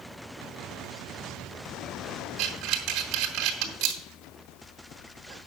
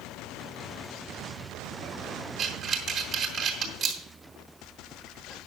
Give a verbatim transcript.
(no speech)